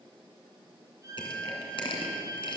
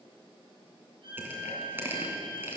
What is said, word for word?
(no speech)